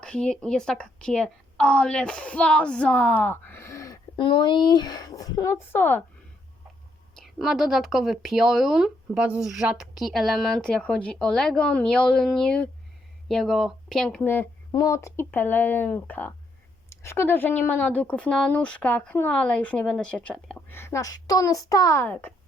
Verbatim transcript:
jest takie, ale faza! No i no co? Ma dodatkowy piorun, bardzo rzadki element, jak chodzi o Lego, Mjolnir, jego piękny młot i pelerynka. Szkoda, że nie ma nadruków na nóżkach, no ale już nie będę się czepiał. Nasz Tony Stark!